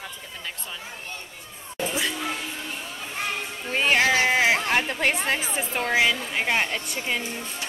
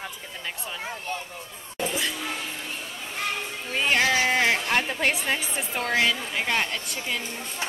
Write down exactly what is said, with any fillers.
Not to get the next one. We are at the place next to Thorin. I got a chicken